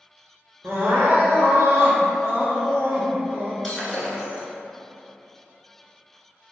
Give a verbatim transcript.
(no speech)